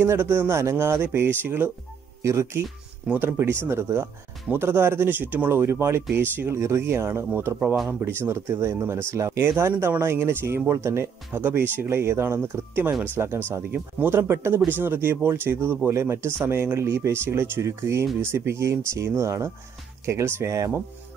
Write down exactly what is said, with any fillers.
ിടത്ത് നിന്ന് അനങ്ങാതെ പേശികൾ ഇറുക്കി മൂത്രം പിടിച്ചു നിർത്തുക. മൂത്രദ്വാരത്തിന് ചുറ്റുമുള്ള ഒരുപാട് പേശികൾ ഇറുകിയാണ് മൂത്രപ്രവാഹം പിടിച്ചു നിർത്തിയത് എന്ന് മനസ്സിലാവും. ഏതാനും തവണ ഇങ്ങനെ ചെയ്യുമ്പോൾ തന്നെ ഭഗപേശികളെ ഏതാണെന്ന് കൃത്യമായി മനസ്സിലാക്കാൻ സാധിക്കും. മൂത്രം പെട്ടെന്ന് പിടിച്ചു നിർത്തിയപ്പോൾ ചെയ്തതുപോലെ മറ്റു സമയങ്ങളിൽ ഈ പേശികളെ ചുരുക്കുകയും വികസിപ്പിക്കുകയും ചെയ്യുന്നതാണ് കെഗൽസ് വ്യായാമം.